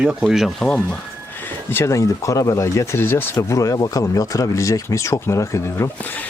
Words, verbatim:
Buraya koyacağım, tamam mı? İçeriden gidip karabelayı getireceğiz ve buraya bakalım yatırabilecek miyiz? Çok merak ediyorum.